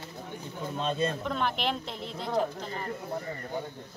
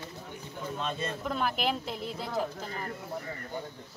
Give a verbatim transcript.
ఇప్పుడు మాకేం తెలియదని చెప్తున్నాడు.